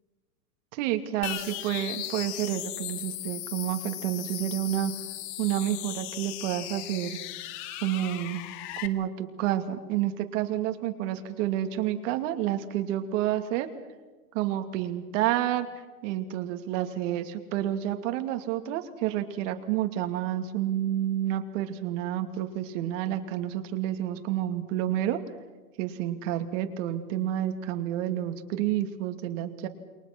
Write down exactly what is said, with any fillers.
Sí, claro, sí puede, puede ser eso que les esté como afectando. Sí sería una, una mejora que le puedas hacer como, como a tu casa. En este caso, las mejoras que yo le he hecho a mi casa, las que yo puedo hacer, como pintar, entonces las he hecho, pero ya para las otras que requiera como ya más una persona profesional, acá nosotros le decimos como un plomero que se encargue de todo el tema del cambio de los grifos, de las llaves